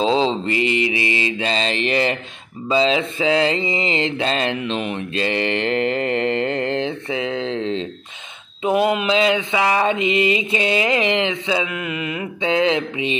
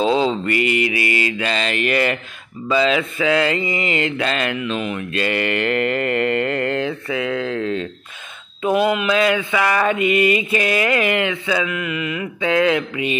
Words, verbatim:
ओ वीरदय बसई धनुज से तुम सारी के संत प्रिय